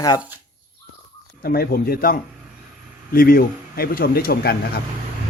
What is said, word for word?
ครับทำไมผมจะต้องรีวิวให้ผู้ชมได้ชมกันนะครับ